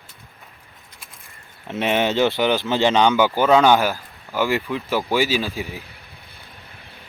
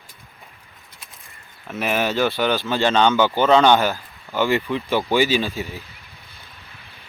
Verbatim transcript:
અને જો સરસ મજાના આંબા કોરાણા છે, આવી ફૂટ તો કોઈ દી નથી રહી.